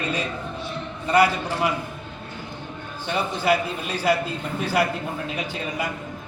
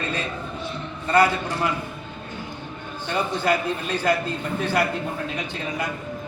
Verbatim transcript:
நடராஜ பெருமான் சிவப்பு சாத்தி, வெள்ளை சாத்தி, பச்சை சாத்தி போன்ற நிகழ்ச்சிகள் எல்லாம்